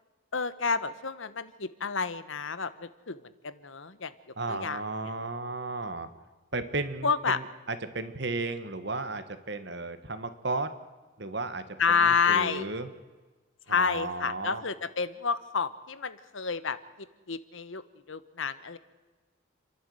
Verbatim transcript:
เออ แกแบบช่วงนั้นมันฮิตอะไรนะ แบบนึกถึงเหมือนกันเนาะ อย่างยกอ๋อ ตัวอย่าง อย่าง ไปเป็น เปพวกแ็น บบ อาจจะเป็นเพลง หรือว่าอาจจะเป็น เอ่อ Tamagotchi หรือว่าอาจจะใชเป็นหนังสือ ่ ใชอ๋อ ่ค่ะ ก็คือจะเป็นพวกของที่มันเคยแบบฮิต ๆ ในยุค ยุคนั้น อะไร